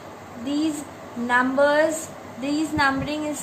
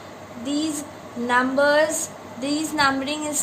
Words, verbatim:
these numbers, these numbering is